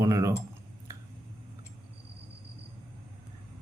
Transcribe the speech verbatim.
পনেরো